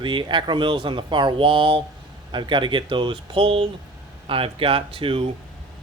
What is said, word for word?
The acromills on the far wall, I've got to get those pulled. I've got to